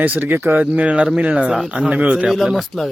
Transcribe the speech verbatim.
नैसर्गिक मिळणार मिळणार अन्न मिळते.